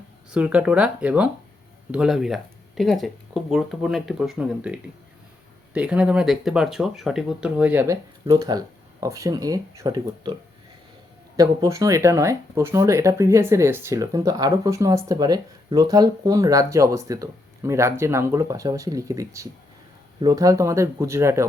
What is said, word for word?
সুরকাটোরা এবং ধোলাভিরা। ঠিক আছে, খুব গুরুত্বপূর্ণ একটি প্রশ্ন কিন্তু এটি। তো এখানে তোমরা দেখতে পাচ্ছ সঠিক উত্তর হয়ে যাবে লোথাল, অপশন এ সঠিক উত্তর। দেখো প্রশ্ন এটা নয়, প্রশ্ন হলো এটা প্রিভিয়াস ইয়ারে এসেছিল, কিন্তু আরও প্রশ্ন আসতে পারে লোথাল কোন রাজ্যে অবস্থিত। আমি রাজ্যের নামগুলো পাশাপাশি লিখে দিচ্ছি। লোথাল তোমাদের গুজরাটে